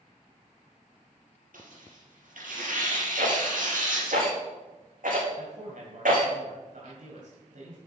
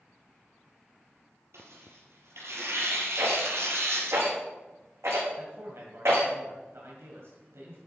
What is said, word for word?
And for my part, I think the idea was the